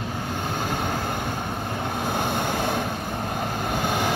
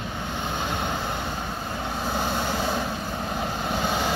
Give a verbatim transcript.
(no speech)